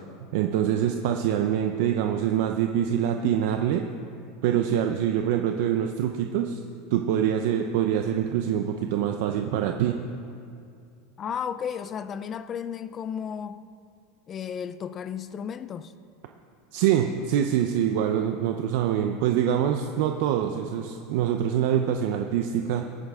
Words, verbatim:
Entonces espacialmente, digamos, es más difícil atinarle, pero si, si yo, por ejemplo, te doy unos truquitos, tú podrías ser, podría ser inclusive un poquito más fácil para ti. Ah, ok, o sea, también aprenden como eh, el tocar instrumentos. Sí, sí, sí, sí, igual nosotros también, pues digamos, no todos, eso es, nosotros en la educación artística